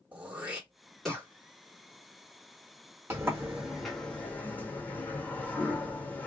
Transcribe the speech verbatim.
(no speech)